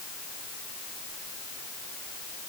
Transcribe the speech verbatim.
(no speech)